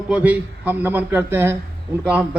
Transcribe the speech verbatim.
को भी हम नमन करते हैं, उनका हम